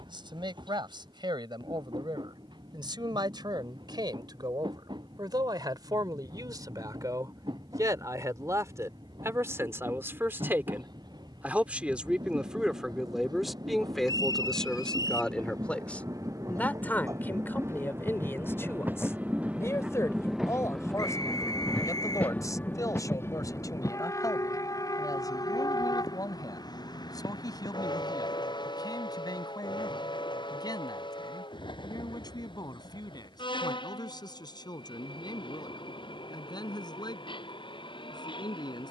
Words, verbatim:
to make rafts carry them over the river, and soon my turn came to go over. For though I had formerly used tobacco, yet I had left it ever since I was first taken. I hope she is reaping the fruit of her good labors, being faithful to the service of God in her place. From that time came company of Indians to us, near thirty, all on horseback. Yet the Lord still showed mercy to me and upheld me, and as he wounded me with one hand, so he healed me with the other. We came to Banquet River again that day, near which we abode a few days. My elder sister's children, named William, and then his leg broke. The Indians